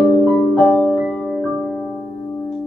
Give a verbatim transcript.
(no speech)